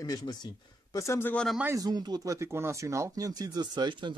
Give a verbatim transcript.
é mesmo assim. Passamos agora a mais um do Atlético Nacional, quinhentos e dezasseis, portanto